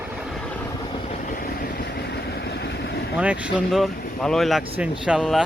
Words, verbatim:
অনেক সুন্দর, ভালোই লাগছে ইনশাল্লাহ।